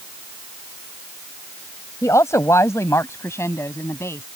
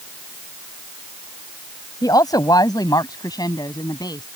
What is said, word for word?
He also wisely marks crescendos in the bass